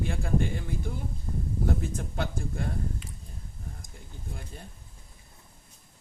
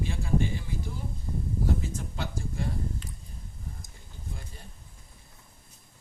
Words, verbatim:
dia akan D M itu lebih cepat juga. Nah, kayak gitu aja.